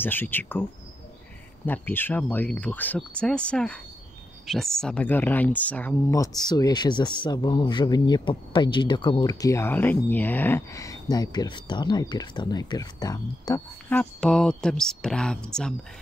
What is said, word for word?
zeszyciku napiszę o moich dwóch sukcesach, że z samego rańca mocuję się ze sobą, żeby nie popędzić do komórki, ale nie. Najpierw to, najpierw to, najpierw tamto, a potem sprawdzam,